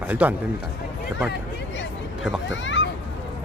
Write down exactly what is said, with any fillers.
말도 안 됩니다. 대박이야. 대박 대박.